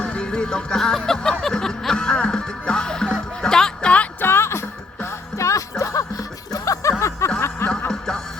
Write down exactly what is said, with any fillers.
เจาะเจาะเจาะเจาะเจาะ